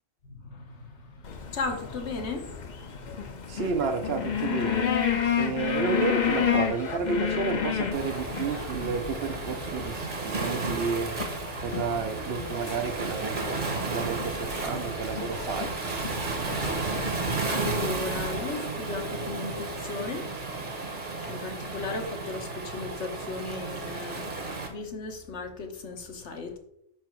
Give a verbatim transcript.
Ciao, tutto bene? Sì, Mara, ciao, tutto bene. Eh, volevo chiederti una cosa, mi farebbe piacere un po' sapere di più sul tuo percorso di studi, di cosa è frutto magari che lavoro che lavoro stai cercando, che lavoro fai. Allora, io ho studiato comunicazione, in particolare ho fatto la specializzazione in eh, Business, Markets and Society.